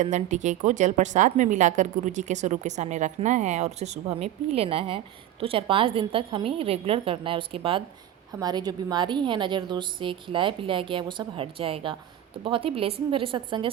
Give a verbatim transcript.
चंदन टीके को जल प्रसाद में मिलाकर गुरुजी के स्वरूप के सामने रखना है और उसे सुबह में पी लेना है। तो चार पाँच दिन तक हमें रेगुलर करना है। उसके बाद हमारी जो बीमारी है नज़र दोष से, खिलाया पिलाया गया, वो सब हट जाएगा। तो बहुत ही ब्लेसिंग भरे सत्संग है।